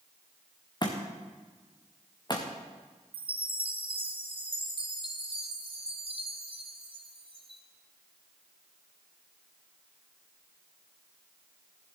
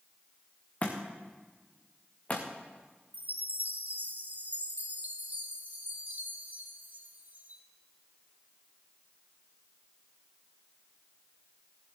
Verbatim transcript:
(no speech)